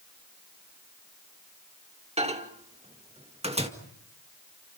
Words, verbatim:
(no speech)